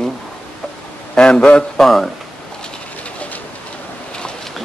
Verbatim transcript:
and verse five.